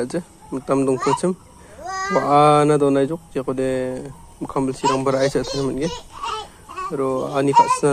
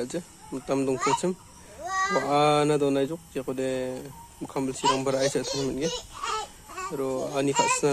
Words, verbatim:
aja tam dong kucem wa ana donai jok je ko de mukhambil sirang barai sa temen ge ro ani khasna